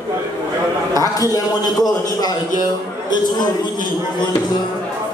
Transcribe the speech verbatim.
Akílẹ̀ mo ní kọ́ ní bàjẹ́ ètò òun ní ìmúfọ́níṣẹ́.